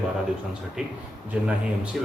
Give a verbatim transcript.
बारा दिवसांसाठी ज्यांना ही एम सी